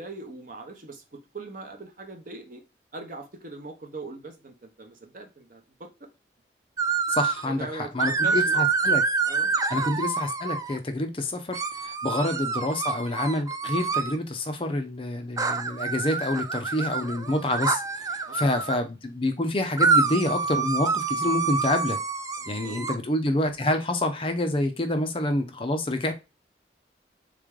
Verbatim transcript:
متضايق وما أعرفش، بس كنت كل ما أقابل حاجة تضايقني أرجع أفتكر الموقف ده وأقول بس ده أنت أنت ما صدّقت أنت هتبطّل؟ صح عندك أرجع حق، ما أنا كنت لسه أتنرفز هاسألك آه. أنا كنت لسه هاسألك تجربة السفر بغرض الدراسة أو العمل غير تجربة السفر لل لل للأجازات أو للترفيه أو للمتعة بس، ف آه. فبت بيكون فيها حاجات جدية أكتر ومواقف كتير ممكن تقابلك، يعني أنت بتقول دلوقتي هل حصل حاجة زي كده مثلًا خلاص رجعت